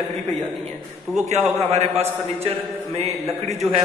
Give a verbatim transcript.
लकड़ी पे ही आनी है। तो वो क्या होगा, हमारे पास फर्नीचर में लकड़ी जो है